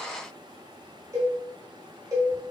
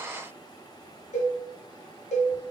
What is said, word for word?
(no speech)